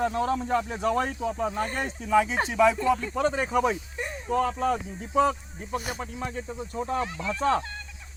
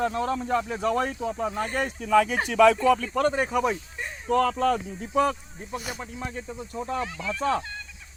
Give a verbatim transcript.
नवरा म्हणजे आपले जावई, तो आपला नागेश, ती नागेशची बायको आपली परत रेखाबाई, तो आपला दीपक, दीपकच्या पाठीमागे त्याचा छोटा भाचा